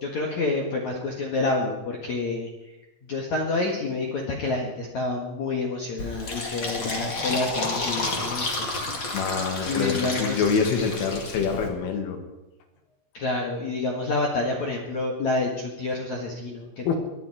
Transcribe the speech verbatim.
Yo creo que fue más cuestión del audio, porque yo estando ahí sí me di cuenta que la gente estaba muy emocionada y que de verdad se lo hacían mucho, mucho. Y Madre, sí, yo digamos, vi eso y se veía, se veía remelo. claro, y digamos la batalla, por ejemplo, la de Chuti versus Asesino, que